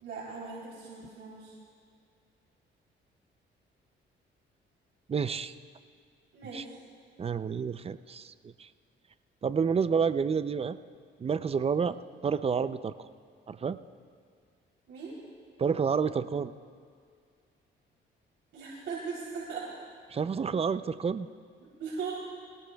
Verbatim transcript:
لا، هو يدرس شغل فرنسا. ماشي. ماشي. ماشي. أنا الوليد الخامس ماشي. طب بالمناسبة بقى الجميلة دي بقى، المركز الرابع طارق العربي طرقان، عارفاه؟ مين؟ طارق العربي طرقان. لا، بصراحة. مش عارفة طارق العربي طرقان؟ لا.